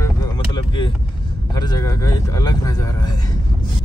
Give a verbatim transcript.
मतलब कि हर जगह का एक अलग नज़ारा है।